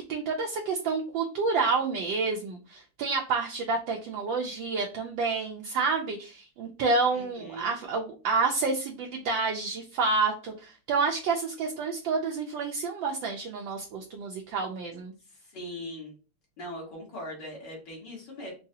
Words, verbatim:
Tem toda essa questão cultural mesmo, tem a parte da tecnologia também, sabe? Então, Uhum. a, a a acessibilidade de fato. Então, acho que essas questões todas influenciam bastante no nosso gosto musical mesmo. Sim. Não, eu concordo, é é bem isso mesmo.